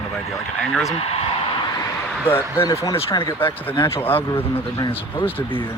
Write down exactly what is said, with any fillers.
of idea, like an aneurysm. But then if one is trying to get back to the natural algorithm that the brain is supposed to be in,